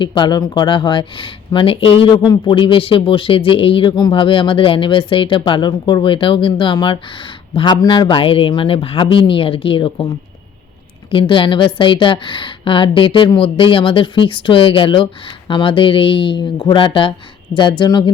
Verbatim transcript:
পালন করা হয়, মানে এই রকম পরিবেশে বসে যে এই রকমভাবে আমাদের অ্যানিভার্সারিটা পালন করব, এটাও কিন্তু আমার ভাবনার বাইরে, মানে ভাবিনি আর কি এরকম। কিন্তু অ্যানিভার্সারিটা ডেটের মধ্যেই আমাদের ফিক্সড হয়ে গেল আমাদের এই ঘোরাটা, যার জন্য